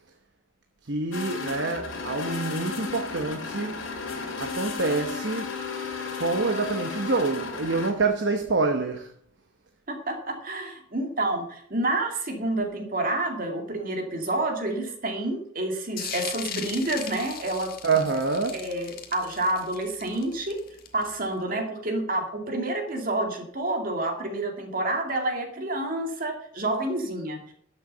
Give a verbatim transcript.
que, né, algo muito importante acontece com exatamente o Joe. E eu não quero te dar spoiler. Então, na segunda temporada, o primeiro episódio, eles têm esses, essas brigas, né? Ela uhum. é já adolescente, passando, né? Porque a, o primeiro episódio todo, a primeira temporada, ela é criança, jovenzinha.